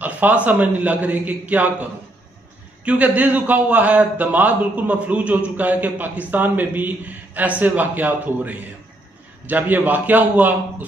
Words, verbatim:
अल्फाज समझ नहीं लग रहे कि क्या करूं, क्योंकि दिल दुखा हुआ है, दिमाग बिल्कुल मफलूज हो चुका है कि पाकिस्तान में भी ऐसे वाकयात हो रहे हैं। जब ये वाकया हुआ